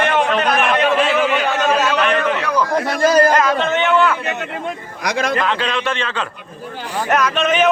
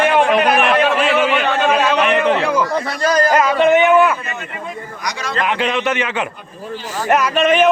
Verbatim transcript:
આગળ આવતા આગળ આગળ